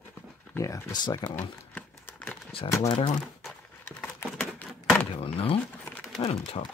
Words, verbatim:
Yeah, the second one. Is that a ladder one? I don't know. I don't top